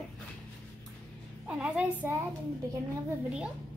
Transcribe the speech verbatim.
And as I said in the beginning of the video,